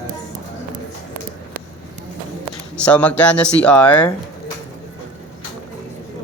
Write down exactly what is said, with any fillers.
So, magkano C R?